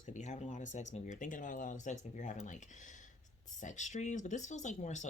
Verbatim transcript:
could be having a lot of sex. Maybe you're thinking about a lot of sex. Maybe you're having like sex dreams, but this feels like more so